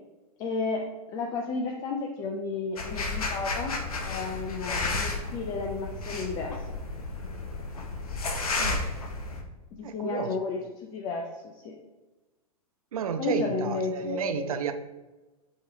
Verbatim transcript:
E la cosa divertente è che ogni, ogni puntata è un, uno stile d'animazione diverso, È curioso. disegnatori tutti diversi, sì. Ma non c'è Comunque in, mi ta- non è in viene... italiano.